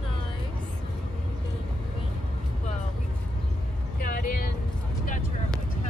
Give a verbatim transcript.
Nice. Well, we got in, got to our hotel.